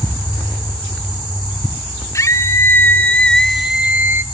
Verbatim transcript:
(no speech)